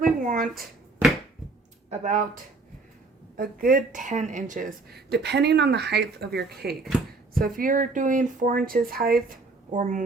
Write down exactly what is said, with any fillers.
We want about a good ten inches, depending on the height of your cake. So if you're doing four inches height or more,